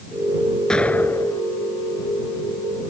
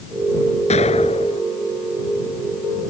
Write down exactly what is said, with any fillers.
(no speech)